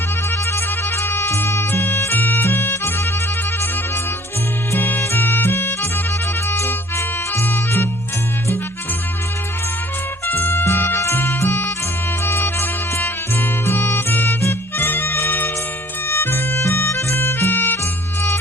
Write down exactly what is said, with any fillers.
(no speech)